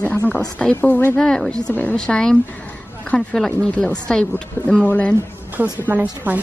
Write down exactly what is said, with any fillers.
It hasn't got a stable with it, which is a bit of a shame. I kind of feel like you need a little stable to put them all in. Of course, we've managed to find